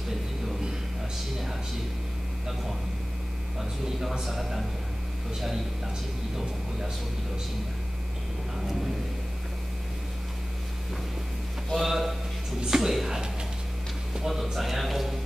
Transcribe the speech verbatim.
做这种呃新的学习，咱看伊，万主你感觉三个当行，多谢你，人生祈祷，我耶稣基督信仰。我自细汉，我就知影讲。